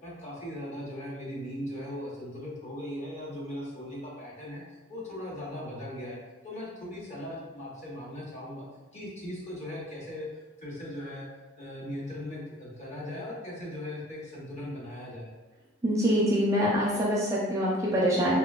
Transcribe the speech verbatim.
मैं काफ़ी ज़्यादा जो है मेरी नींद जो है वो असंतुलित हो गई है या जो मेरा सोने का पैटर्न है, वो थोड़ा ज़्यादा बदल गया है। तो मैं थोड़ी सलाह आपसे माँगना चाहूँगा कि इस चीज़ को जो है कैसे फिर से जो है अ, नियंत्रण में क करा जाए और कैसे जो है इस पे एक संतुलन बनाया जाए? जी, जी, मैं आज समझ सकती हूँ आपकी परेशानी।